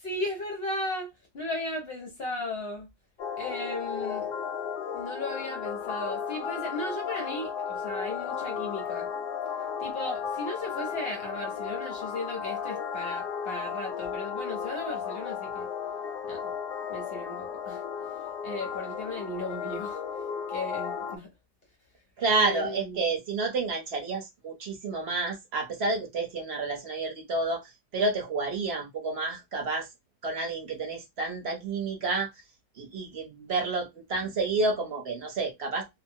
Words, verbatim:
Sí, es verdad. No lo había pensado. Eh, no lo había pensado. Sí, puede ser. No, yo para mí, o sea, hay mucha química. Tipo, si no se fuese a Barcelona, yo siento que esto es para, para rato. Pero bueno, se van a Barcelona, así que nada, me sirve un poco. Eh, por el tema de mi novio. Que... Claro, es que si no te engancharías muchísimo más, a pesar de que ustedes tienen una relación abierta y todo, pero te jugaría un poco más capaz con alguien que tenés tanta química y, y que verlo tan seguido como que, no sé, capaz